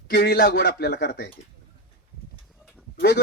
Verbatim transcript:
केळी लागवड आपल्याला करता येते.